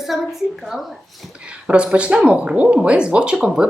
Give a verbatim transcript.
Саме цікаве. Розпочнемо гру ми з Вовчиком виберемо.